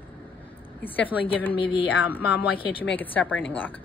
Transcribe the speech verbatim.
He's definitely given me the, um, Mom, why can't you make it stop raining look?